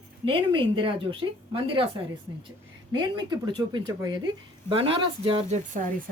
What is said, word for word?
నేను మీ ఇందిరా జోషి మందిరా శారీస్ నుంచి. నేను మీకు ఇప్పుడు చూపించబోయేది బనారస్ జార్జెట్ శారీస్